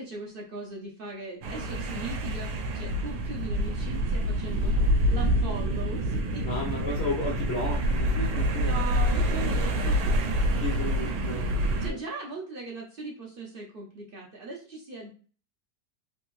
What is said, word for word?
C'è questa cosa di fare, adesso significa, cioè tu chiudi l'amicizia facendo la follows. Mamma, cosa ho ti blocco? No. Cioè già a volte le relazioni possono essere complicate, adesso ci si è